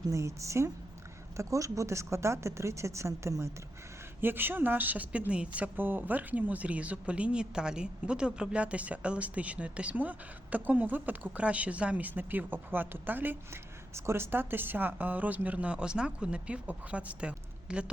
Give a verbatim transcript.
спідниці також буде складати тридцять сантиметрів. Якщо наша спідниця по верхньому зрізу, по лінії талії, буде оброблятися еластичною тесьмою, в такому випадку краще замість напівобхвату талії скористатися розмірною ознакою напівобхват стегон.